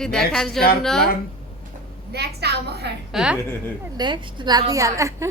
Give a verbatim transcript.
দেখার জন্য নেক্সট আমার নেক্সট রাদিয়ার